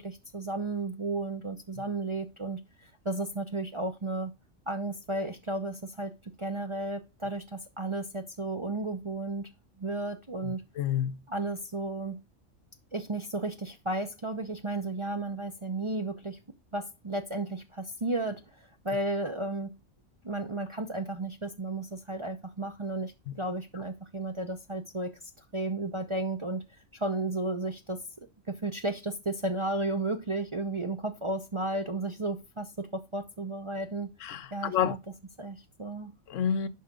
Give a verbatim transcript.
wirklich zusammen wohnt und zusammenlebt. Und das ist natürlich auch 'ne Angst, weil ich glaube, es ist halt generell dadurch, dass alles jetzt so ungewohnt wird und Mhm. alles so ich nicht so richtig weiß, glaube ich. Ich meine so, ja, man weiß ja nie wirklich, was letztendlich passiert, weil, ähm, man man kann's einfach nicht wissen. Man muss es halt einfach machen und ich glaube, ich bin einfach jemand, der das halt so extrem überdenkt und schon so sich das gefühlt schlechteste Szenario möglich irgendwie im Kopf ausmalt, um sich so fast so drauf vorzubereiten. Ja, ich Aber glaube, das ist echt so. Hm